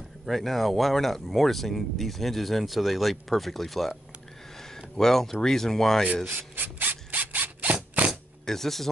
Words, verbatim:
right now why we're not mortising these hinges in so they lay perfectly flat. Well, the reason why is is this is